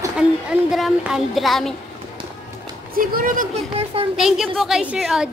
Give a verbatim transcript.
Ang, ang drami, ang drami. Siguro magpe-perform. Thank you po kay Sir Audrey.